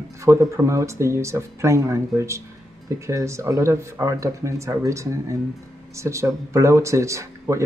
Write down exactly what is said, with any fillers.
further promote the use of plain language, because a lot of our documents are written in such a bloated or